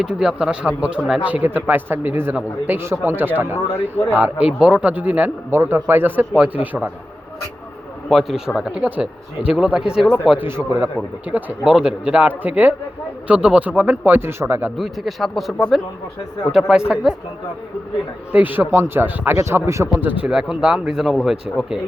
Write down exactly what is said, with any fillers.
যদি আপনারা সাত বছর নেন সেক্ষেত্রে প্রাইস থাকবে রিজনেবল তেইশশো পঞ্চাশ টাকা। আর এই বড়টা যদি নেন বড়টার প্রাইস আছে পঁয়ত্রিশশো টাকা, পঁয়ত্রিশশো টাকা। ঠিক আছে, যেগুলো দেখেছি এগুলো পঁয়ত্রিশশো করে পড়বে। ঠিক আছে, বড়দের যেটা আট থেকে চোদ্দো বছর পাবেন পঁয়ত্রিশশো টাকা, দুই থেকে সাত বছর পাবেন ওটার প্রাইস থাকবে তেইশশো পঞ্চাশ। আগে ছাব্বিশশো পঞ্চাশ ছিল, এখন দাম রিজনেবল হয়েছে। ওকে।